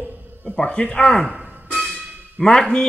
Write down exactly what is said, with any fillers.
dan pak je het aan. Maakt niet